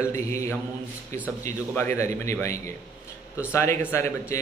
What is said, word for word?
जल्दी ही हम उनकी सब चीज़ों को भागीदारी में निभाएंगे। तो सारे के सारे बच्चे